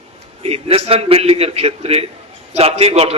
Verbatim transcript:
এই nation building এর ক্ষেত্রে জাতি গঠন